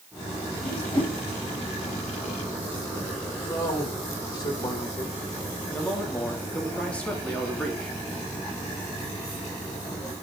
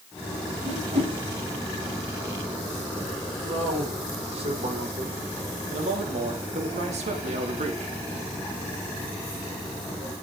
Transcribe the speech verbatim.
Well, said Barnaby, in a moment more, he will fly swiftly out of reach.